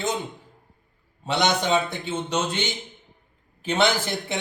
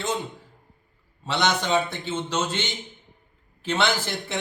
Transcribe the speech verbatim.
घेऊन मला असं वाटतं की उद्धवजी किमान शेतकरी